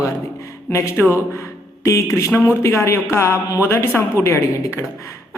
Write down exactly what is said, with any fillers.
గారిది. Next T Krishnamurthy గారి యొక్క మొదటి సంపుటి అడిగింది ఇక్కడ.